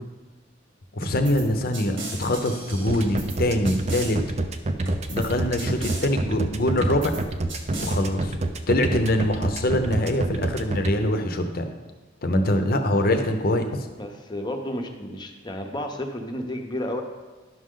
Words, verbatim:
وفي ثانية إلا ثانية اتخطف جون التاني التالت، دخلنا الشوط التاني الجون الرابع وخلاص. طلعت إن المحصلة النهائية في الآخر إن الريال وحش وبتاع. طب ما أنت لا، هو الريال كان كويس. بس برضه مش مش يعني أربعة صفر دي نتيجة كبيرة أوي.